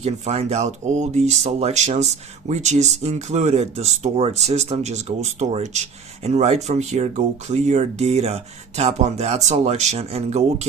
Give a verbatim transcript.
You can find out all these selections, which is included the storage system. Just go storage, and right from here go clear data, tap on that selection and go